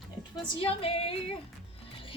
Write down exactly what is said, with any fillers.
It was yummy!